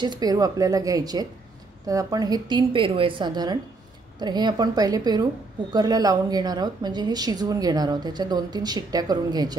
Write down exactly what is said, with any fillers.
तेच पेरू आपल्याला घ्यायचे आहेत. तर आपण हे तीन पेरू आहेत साधारण. तर हे आपण पहिले पेरू कुकरला लावून घेणार आहोत, म्हणजे हे शिजवून घेणार आहोत. त्याच्या दोन तीन शिट्ट्या करून घ्यायच्या.